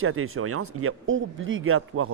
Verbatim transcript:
à télésurveillance, il y a obligatoirement